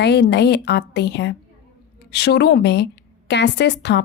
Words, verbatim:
नए नए आते हैं। शुरू में कैसे स्थापित